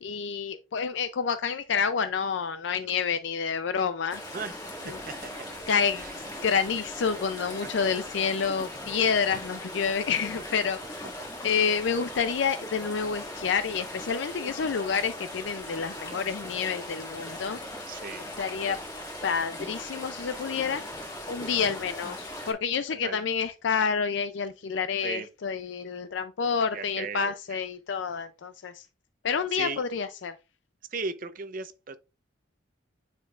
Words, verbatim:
Y pues eh, como acá en Nicaragua no, no hay nieve ni de broma, cae granizo cuando mucho del cielo, piedras nos llueve, pero eh, me gustaría de nuevo esquiar y especialmente en esos lugares que tienen de las mejores nieves del mundo. Sí. Estaría padrísimo si se pudiera, un día al menos, porque yo sé que también es caro y hay que alquilar sí. esto y el transporte okay. y el pase y todo, entonces, pero un día sí. podría ser. Sí, creo que un día es